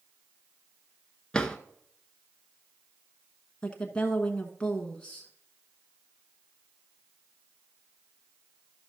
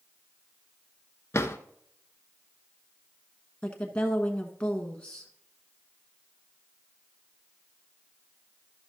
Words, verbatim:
like the bellowing of bulls.